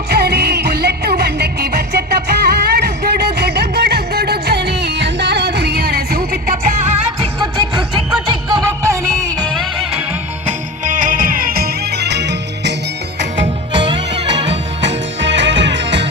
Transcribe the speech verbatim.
bullet బండకి వచ్చే తప్ప గుడు గుడు గుడు గుడు గని అందాల దునియానే చూపి తప్ప చిక్కు చిక్కు చిక్కు చిక్కు బొక్కని